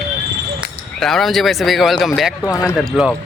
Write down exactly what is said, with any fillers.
રામ રામજી ભાઈ સભી, welcome back to another blog.